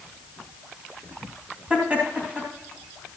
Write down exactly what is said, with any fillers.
(no speech)